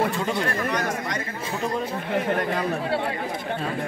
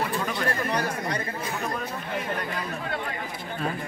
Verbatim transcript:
ছোট করে ছোট করে